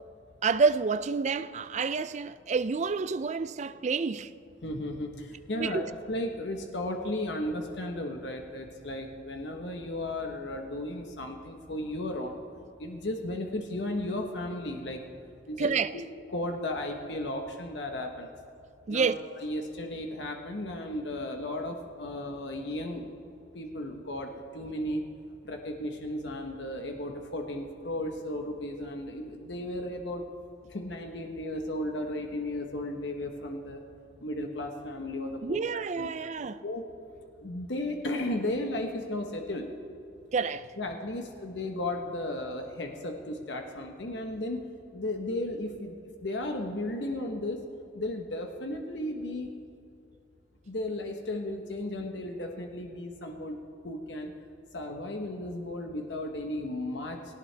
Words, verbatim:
others watching them, I guess, you know, eh, you all also go and start playing. Mhm. Yeah, Because it's like it's totally understandable, right? It's like whenever you are uh, doing something for your own, it just benefits you and your family. Like just correct. quote the I P L auction that happens. Now, Yes. yesterday it happened, and uh, a lot of uh, young people got too many recognitions and uh, about fourteen crores rupees, and they were about nineteen years old or eighteen years old. They were from the middle class family or the poor Yeah, family. yeah, yeah. So they their life is now settled. Correct. Yeah, at least they got the heads up to start something, and then they, they if, if they are building on this, they'll definitely be, their lifestyle will change, and they'll definitely be someone who can survive in this world without any much